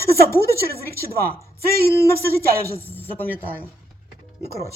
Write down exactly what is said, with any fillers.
Забуду через рік чи два. Це і на все життя я вже запам'ятаю. Ну, коротше.